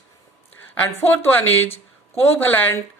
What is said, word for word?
And fourth one is covalent